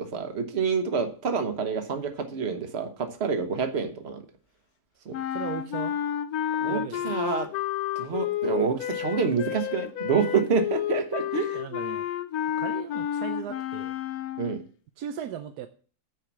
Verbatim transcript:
さ、うちとかただのカレーがさんびゃくはちじゅうえんでさ、カツカレーがごひゃくえんとかなんだよ。そう。それは大きさは大きさどう、でも大きさ表現難しくない？どうなんかね、カレーのサイズがあって、うん、中サイズはもっとや